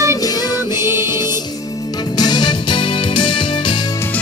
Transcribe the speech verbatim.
you meet.